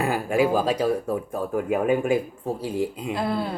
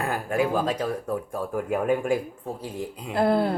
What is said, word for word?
ก็เลยบอกกับเจ้าตัวตัวตัวเดียวเลยมันก็เลยฟุกอีหลี